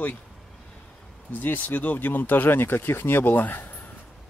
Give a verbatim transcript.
Здесь следов демонтажа никаких не было.